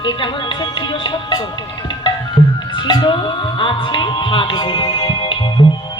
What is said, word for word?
এটা হচ্ছে চিরসত্য, ছিল, আছে, থাকবে।